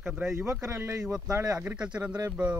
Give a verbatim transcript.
ಯಾಕಂದರೆ ಯುವಕರಲ್ಲಿ ಇವತ್ತು ನಾಳೆ ಅಗ್ರಿಕಲ್ಚರ್ ಅಂದರೆ